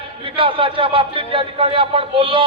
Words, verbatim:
विकासाच्या बाबतीत या ठिकाणी आपण बोललो.